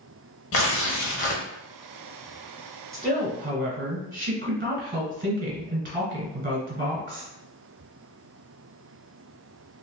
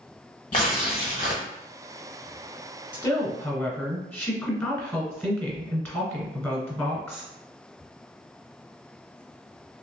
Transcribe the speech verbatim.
Still, however, she could not help thinking and talking about the box.